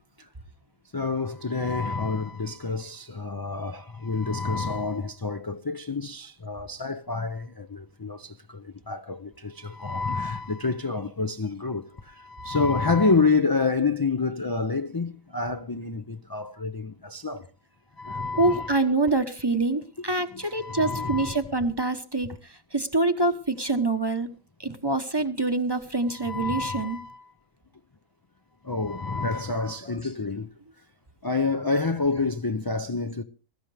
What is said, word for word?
So today I'll discuss. Uh, we'll discuss on historical fictions, uh, sci-fi, and the philosophical impact of literature on literature on personal growth. So, have you read uh, anything good uh, lately? I have been in a bit of reading a slump. Oh, I know that feeling. I actually just finished a fantastic historical fiction novel. It was set during the French Revolution. Oh, that sounds intriguing. I uh, I have always been fascinated